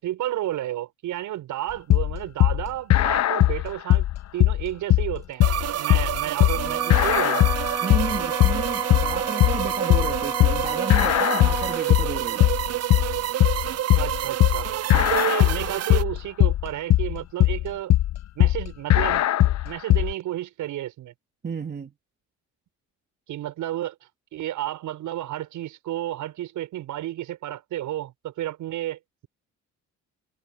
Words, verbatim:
Triple role है वो कि यानी वो दाद मतलब दादा और बेटा वो शायद तीनों एक जैसे ही होते हैं। मैं मैं अगर मैं उसी के ऊपर है कि मतलब एक मैसेज मतलब मैसेज देने की कोशिश करी है इसमें कि मतलब कि आप मतलब हर चीज को हर चीज को इतनी बारीकी से परखते हो तो फिर अपने